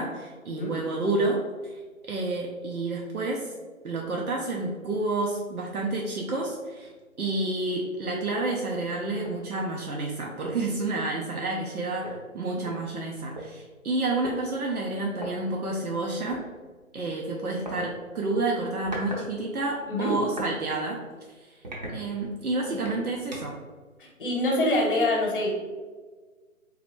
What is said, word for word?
y huevo duro. Eh, y después lo cortas en cubos bastante chicos y la clave es agregarle mucha mayonesa, porque es una ensalada que lleva mucha mayonesa. Y algunas personas le agregan también un poco de cebolla, eh, que puede estar cruda y cortada muy chiquitita uh-huh. o salteada. Eh, y básicamente es eso. Y no se le agrega, no sé,